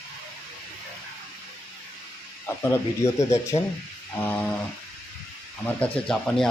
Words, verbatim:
আপনারা ভিডিওতে দেখছেন আমার কাছে জাপানি